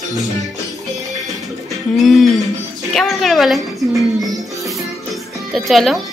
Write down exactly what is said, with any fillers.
হুম কেমন করে বলে হুম তো চলো